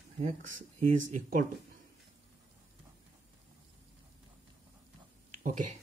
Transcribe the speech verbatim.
x is equal to, okay,